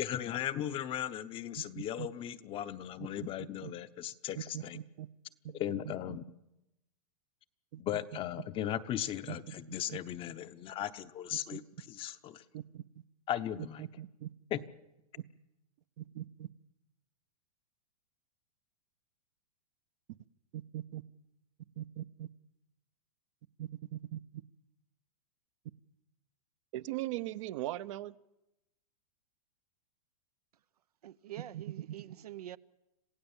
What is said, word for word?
Hey, honey, I am moving around. I'm eating some yellow meat watermelon. I want everybody to know that it's a Texas thing. And um, but uh, again, I appreciate uh, this every night, and now I can go to sleep peacefully. I yield the mic. Is he mean he's eating watermelon?